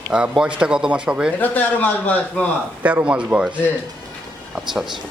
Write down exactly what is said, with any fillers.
বয়সটা কত মাস হবে? এটা তেরো মাস বয়স মামা। তেরো মাস বয়স। আচ্ছা আচ্ছা।